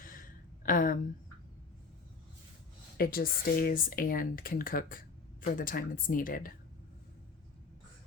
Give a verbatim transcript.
Um, it just stays and can cook for the time it's needed.